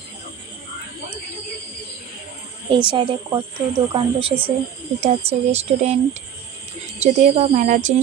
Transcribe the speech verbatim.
এই সাইডে কত দোকান বসেছে, এটা হচ্ছে রেস্টুরেন্ট, যদিও বা মেলার জিনিস